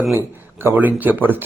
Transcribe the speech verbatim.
కబళించే పరిస్థితి